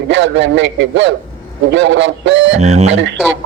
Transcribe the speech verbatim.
together and make it work. You get what I'm saying? Mm-hmm. But it's so